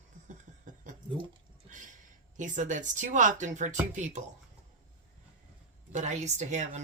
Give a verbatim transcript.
Nope. He said that's too often for two people. But I used to have an